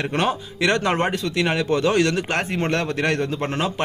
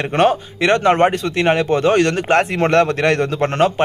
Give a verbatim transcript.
இருக்கணும். இருபத்தி நாலு வாட்டி சுத்தினாலே போதும். இது வந்து கிளாசிக் மோட்ல தான் பாத்தீங்கன்னா இது வந்து பண்ணணும்.